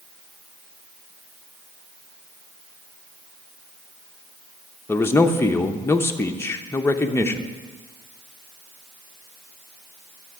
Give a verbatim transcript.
There was no feel, no speech, no recognition.